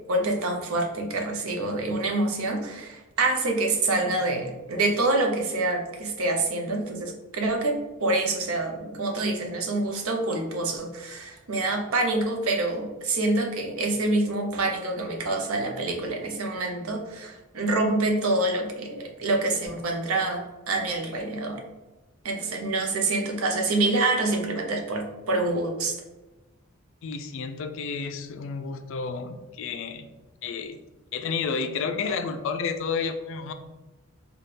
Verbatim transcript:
golpe tan fuerte que recibo de una emoción hace que salga de, de todo lo que sea que esté haciendo. Entonces, creo que por eso, o sea, como tú dices, no es un gusto culposo. Me da pánico, pero siento que ese mismo pánico que me causa la película en ese momento rompe todo lo que, lo que se encuentra a mi alrededor. Entonces, no sé si en tu caso es similar o simplemente es por, por un gusto. Y siento que es un gusto que eh, he tenido y creo que la culpable de todo ello fue mi mamá.